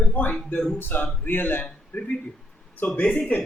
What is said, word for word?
point, the roots are real and repetitive. So basically,